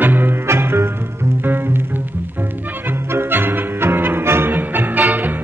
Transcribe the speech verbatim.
(no speech)